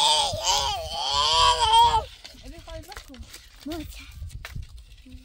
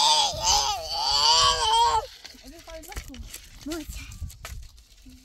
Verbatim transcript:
Är det själva?